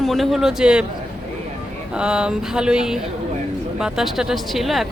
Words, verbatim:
মনে হলো যে ভালোই বাতাস টাতাস ছিল।